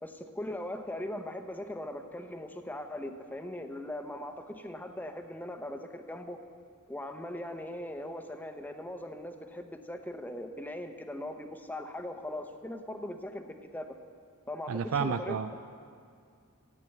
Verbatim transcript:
بس في كل الاوقات تقريبا بحب اذاكر وانا بتكلم وصوتي عالي، انت فاهمني؟ لا، ما ما اعتقدش ان حد هيحب ان انا ابقى بذاكر جنبه وعمال يعني ايه هو سامعني، لان معظم الناس بتحب تذاكر آه، بالعين كده، اللي هو بيبص على الحاجه وخلاص، وفي ناس برضه بتذاكر بالكتابه. فما انا اعتقدش ان فاهمك طريقتك اه.